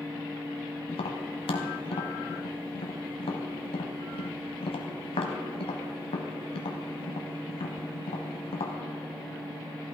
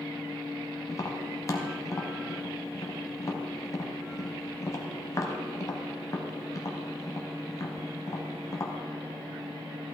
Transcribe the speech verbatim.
(no speech)